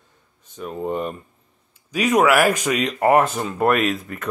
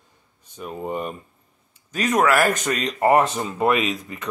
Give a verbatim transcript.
So, um, these were actually awesome blades because